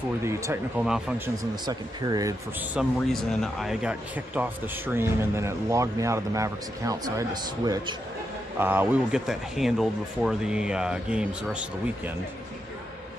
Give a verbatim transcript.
For the technical malfunctions in the second period, for some reason I got kicked off the stream and then it logged me out of the Mavericks account, so I had to switch. Uh, we will get that handled before the uh, games the rest of the weekend.